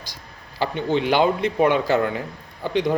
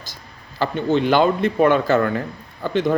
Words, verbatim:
আপনি ওই লাউডলি পড়ার কারণে আপনি ধরেন